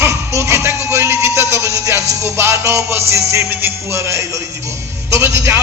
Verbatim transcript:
ମୁଁ ବି ତାକୁ କହିଲି ଗୀତା ତମେ ଯଦି ଆଂଶକୁ ବାନ ହବ ସେ ସେମିତି କୁଆଁରା ହେଇ ରହିଯିବ ତମେ ଯଦି